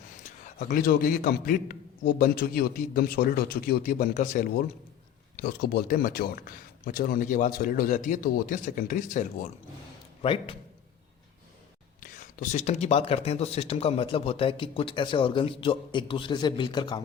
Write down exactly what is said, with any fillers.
अगली जो होगी कि कंप्लीट वो बन चुकी होती है, एकदम सॉलिड हो चुकी होती है बनकर सेल वॉल, तो उसको बोलते हैं मैच्योर। मैच्योर होने के बाद सॉलिड हो जाती है तो वो होती है सेकेंडरी सेल वॉल, राइट। तो सिस्टम की बात करते हैं तो सिस्टम का मतलब होता है कि कुछ ऐसे ऑर्गन्स जो एक दूसरे से मिलकर काम